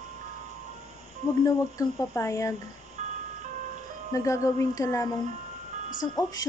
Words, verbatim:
Wag na wag kang papayag. Nagagawin ka lamang isang option.